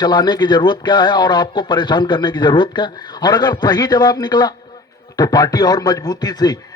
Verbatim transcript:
चलाने की जरूरत क्या है और आपको परेशान करने की जरूरत क्या है। और अगर सही जवाब निकला तो पार्टी और मजबूती से